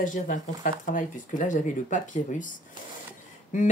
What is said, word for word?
d'un contrat de travail, puisque là j'avais le papyrus.